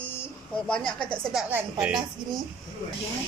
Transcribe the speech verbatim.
Banyak kan tak sedap kan, panas okay. Gini.